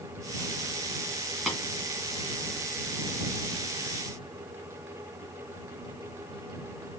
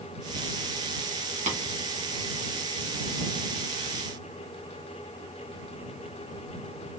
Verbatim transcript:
(no speech)